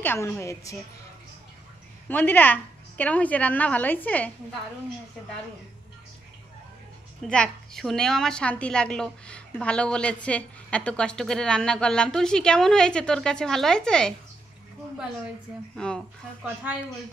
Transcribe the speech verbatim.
কেমন হয়েছে মন্দিরা? কেমন হয়েছে রান্না? ভালো হয়েছে? দারুণ হয়েছে, দারুণ। যাক, শুনেও আমার শান্তি লাগলো, ভালো বলেছে। এত কষ্ট করে রান্না করলাম। তুলসী, কেমন হয়েছে তোর কাছে? ভালো হয়েছে? খুব ভালো হয়েছে। ও, কথাই বলতে